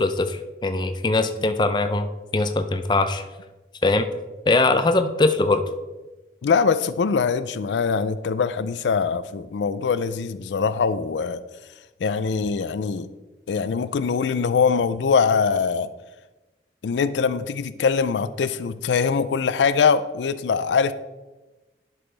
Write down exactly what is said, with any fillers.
بالطفل، يعني في ناس بتنفع معاهم، في ناس ما بتنفعش. فاهم؟ هي على حسب الطفل برضه. لا بس كله هيمشي معاه، يعني التربية الحديثة في موضوع لذيذ بصراحة، و يعني يعني يعني ممكن نقول ان هو موضوع آه، ان انت لما تيجي تتكلم مع الطفل وتفهمه كل حاجة ويطلع عارف